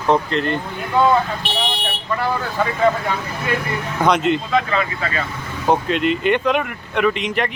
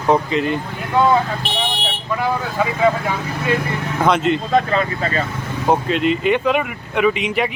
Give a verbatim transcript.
Okay ਜੀ। हाँ जी, okay ਜੀ। ਇਹ ਸਰ ਰੂਟੀਨ ਚ